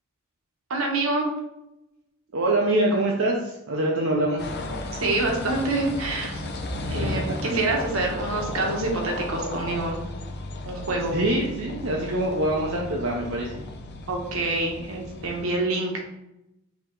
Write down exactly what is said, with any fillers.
Hola amigo, Hola amiga, ¿cómo estás? Hace rato no hablamos. sí, bastante. Eh, quisieras hacer unos casos hipotéticos conmigo, un juego. Sí, sí, así como jugábamos antes, va, me parece. Ok, este, envié el link.